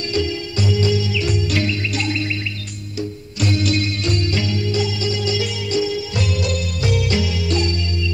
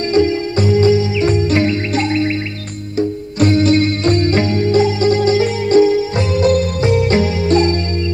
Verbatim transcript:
(no speech)